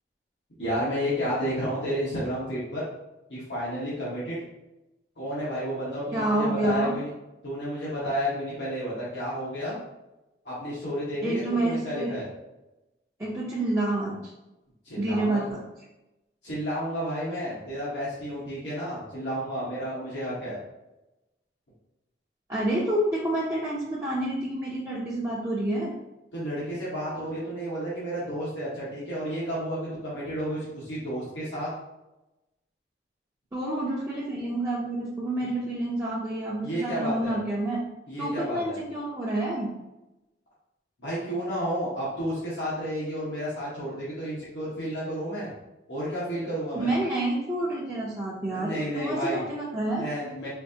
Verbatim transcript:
यार मैं ये क्या देख रहा हूँ तेरे इंस्टाग्राम फीड पर कि फाइनली कमिटेड। कौन है भाई वो बंदा? तूने क्या मुझे हो गया? बताया क्यों नहीं? तूने मुझे बताया क्यों नहीं? पहले ये बता क्या हो गया। अपनी स्टोरी देखी है एक तो तूने? मेरे तूने क्या से लिखा है? एक तो चिल्ला मत। चिल्ला धीरे मत। बात कर। चिल्लाऊंगा भाई, मैं तेरा बेस्ट ही हूँ, ठीक है ना? चिल्लाऊंगा, मेरा मुझे हक है। अरे तू देखो, मैं इतने टाइम से बता नहीं रही थी कि मेरी एक लड़के से बात हो रही है। तो लड़के से बात हो रही है, तूने ये बोला कि मेरा दोस्त है, अच्छा ठीक है, और ये कब हुआ कि तू कमिटेड हो गई उस, उसी दोस्त के साथ? तो मुझे उसके लिए फीलिंग्स आ गई, उसको भी मेरे लिए फीलिंग्स आ गई, अब उसके ये साथ क्या मन बात है? बना के अब मैं। ये तू क्या कितना बात है? इनसिक्योर हो रहा है? भाई क्यों ना हो, अब तू उसके साथ रहेगी और मेरा साथ छोड़ देगी तो इनसिक्योर फील ना करूं मैं? और क्या फील करूंगा मैं? मैं नहीं छोड़ रही तेरा साथ यार, तू नहीं नहीं क्यों ऐसे भाई, करते कर रहा है? रहन मैं